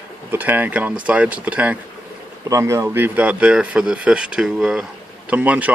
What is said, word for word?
of the tank and on the sides of the tank. But I'm going to leave that there for the fish to uh, to munch on.